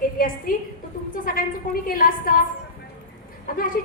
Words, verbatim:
केली असती तर तुमचं सगळ्यांचं कोणी केलं असतं? अगं अशी